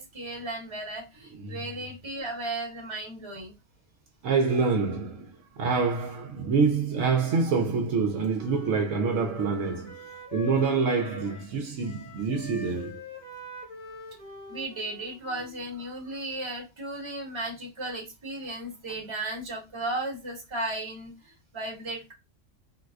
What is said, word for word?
scale and vari- variety were mind blowing. Iceland. I have been I have seen some photos and it looked like another planet. The northern lights, did you see did you see them? We did. It was a newly, uh, truly magical experience. They danced across the sky in vibrant